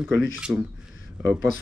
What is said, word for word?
количеством посуды.